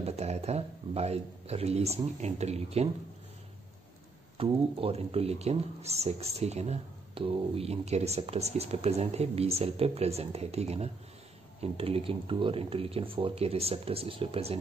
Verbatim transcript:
बताया था bye releasing interleukin to और इंटरल्यूकिन सिक्स, ठीक है ना। तो इनके रिसेप्टर्स किस पे प्रेजेंट है, बी सेल पे प्रेजेंट है, ठीक है ना। इंटरल्यूकिन टू और इंटरल्यूकिन फोर के रिसेप्टर्स इस पे प्रेजेंट